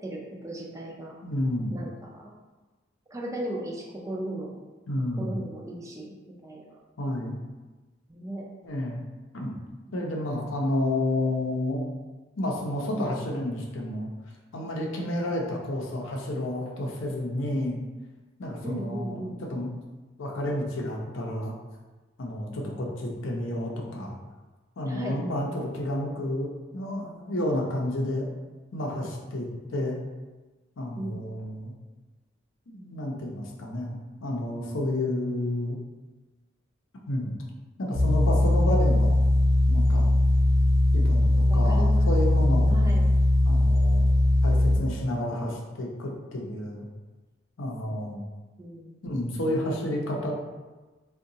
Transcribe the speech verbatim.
てること自体が、うん、なんか体にもいいし心にも、うん、心にもいいしみたいな。はい。ね。ええ。それでまああのーまあその外走るにしてもあんまり決められたコースを走ろうとせずに、なんかそうんうんうん。のちょっと分かれ道があったらあのちょっとこっち行ってみようとか、あのはい。まあちょっと気が向くのような感じでまあ走っていって、あうん。のなんて言いますかね、あのそういう、うん、なんかその場その場でのなんか気分とわかりかそういうます。ものをはい。あの大切にしながら走っていくっていう、あの、うん。うん、そういう走り方